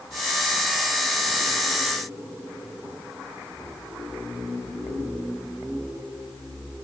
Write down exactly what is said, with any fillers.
(no speech)